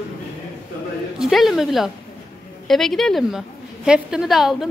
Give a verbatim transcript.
Gidelim mi Bilal? Eve gidelim mi? Hefteni de aldın.